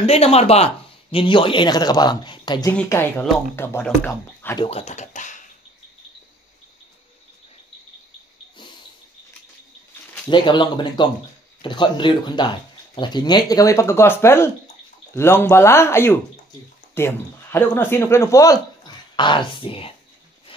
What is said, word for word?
Hindi na marba. Ninyoy ay nakatakapalang. Kajingikay kalong kabadangkam. Ado kata-kata. Lay kabalong kabadangkong. Katakot nriyo kunday. Alaki ngait ikaway pagka-gospel. Long bala. Ayu. Tim. Ado ko na sino kaya Paul? Arsin.